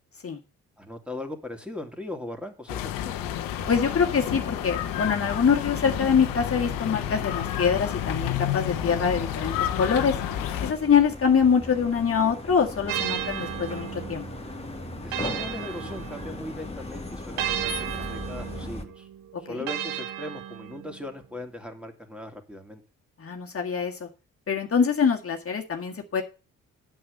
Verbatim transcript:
Sí. ¿Has notado algo parecido en ríos o barrancos cerca tuyo? Pues yo creo que sí, porque, bueno, en algunos ríos cerca de mi casa he visto marcas en las piedras y también capas de tierra de diferentes colores. ¿Esas señales cambian mucho de un año a otro o solo se notan después de mucho tiempo? Esas señales de erosión cambian muy lentamente y suelen notarse en unas décadas o siglos. Ok. Solo eventos extremos como inundaciones pueden dejar marcas nuevas rápidamente. Ah, no sabía eso. Pero entonces en los glaciares también se puede.